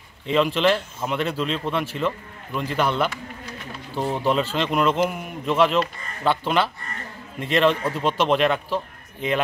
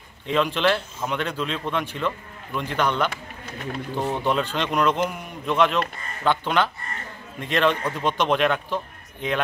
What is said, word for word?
এই অঞ্চলে আমাদের দলীয় প্রধান ছিল রঞ্জিতা হালদার। তো দলের সঙ্গে কোনো রকম যোগাযোগ রাখতো না, নিজের আধিপত্য বজায় রাখতো। এই